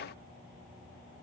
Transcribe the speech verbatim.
(no speech)